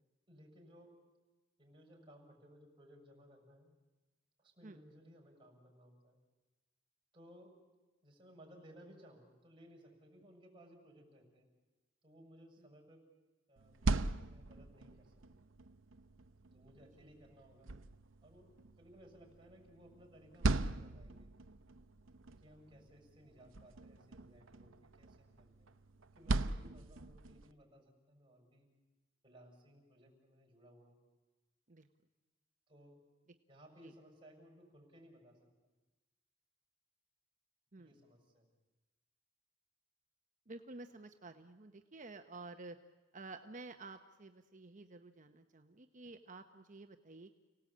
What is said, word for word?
लेकिन जो इंडिविजुअल काम करते हुए जो प्रोजेक्ट जमा करना है, उसमें हुँ, इंडिविजुअली हमें काम करना होता है। तो जैसे मैं मदद लेना भी चाहूँ, तो ले नहीं सकता क्योंकि उनके पास ही प्रोजेक्ट रहते हैं। तो वो मुझे समय पे अ, वो मदद नहीं कर सकते। तो मुझे अकेले ही करना होगा और वो कभी-कभी ऐसा लगता है ना कि वो अपना तरीका मुझे नहीं बताएँगे कि हम कैसे इससे निजात पाते हैं, ऐसे एंग्ज़ायटी होती है, कैसे हम करते हैं। क्योंकि मैं ये भी बता हूँ ये नहीं बता सकता मैं और भी फ्रीलांसिंग प्रोजेक्ट में मैं जुड़ा हुआ हूँ। बिल्कुल। तो देख यहाँ पे ये जी। समस्या है कि मैं उनको खुल के नहीं बता सकता, ये हुँ। समस्या है। बिल्कुल, मैं समझ पा रही हूँ। देखिए और अ, मैं आपसे बस यही ज़रूर जानना चाहूँगी कि आप मुझे ये बताइए